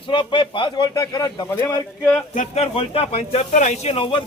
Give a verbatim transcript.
पाच वोल्टा करत double M सत्तर वोल्टा पंच्याहत्तर ऐंशी नव्वद